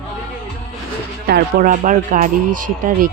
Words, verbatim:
তারপর আবার গাড়ি সেটা রেখে